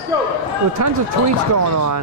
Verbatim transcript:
With tons of tweets going on.